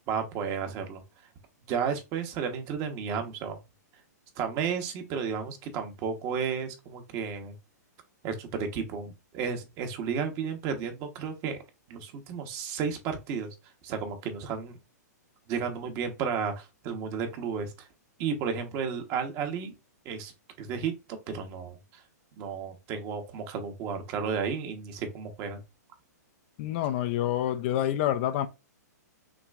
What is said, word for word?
va a poder hacerlo. Ya después estarían Inter de Miami, o sea, está Messi, pero digamos que tampoco es como que el super equipo. Es, en su liga vienen perdiendo, creo que los últimos seis partidos. O sea, como que nos están llegando muy bien para el Mundial de Clubes. Y por ejemplo, el Al Ali es, es de Egipto, pero no, no tengo como que algún jugador claro de ahí y ni sé cómo juegan. No, no, yo, yo de ahí la verdad